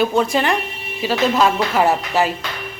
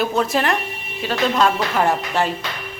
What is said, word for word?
কেউ পড়ছে না, সেটা তোর ভাগ্য খারাপ। তাই